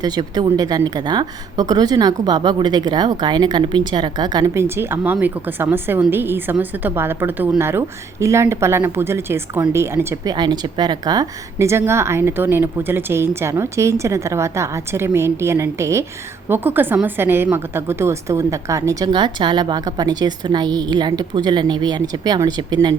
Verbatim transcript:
చెప్తూ ఉండేదాన్ని కదా. ఒకరోజు నాకు బాబా గుడి దగ్గర ఒక ఆయన కనిపించారక్క. కనిపించి, అమ్మ మీకు ఒక సమస్య ఉంది, ఈ సమస్యతో బాధపడుతూ ఉన్నారు, ఇలాంటి పలానా పూజలు చేసుకోండి అని చెప్పి ఆయన చెప్పారక్క. నిజంగా ఆయనతో నేను పూజలు చేయించాను. చేయించిన తర్వాత ఆశ్చర్యం ఏంటి అని అంటే, ఒక్కొక్క సమస్య అనేది మాకు తగ్గుతూ వస్తూ ఉందక్క. నిజంగా చాలా బాగా పనిచేస్తున్నాయి ఇలాంటి పూజలు అనేవి అని చెప్పి ఆమె చెప్పిందండి.